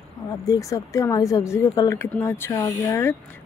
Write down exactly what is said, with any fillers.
और आप देख सकते हैं हमारी सब्ज़ी का कलर कितना अच्छा आ गया है।